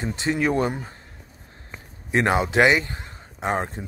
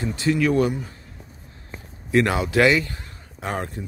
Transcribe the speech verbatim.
continuum in our day, our continuum